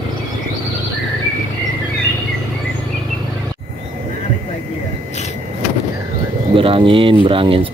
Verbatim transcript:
Berangin, berangin.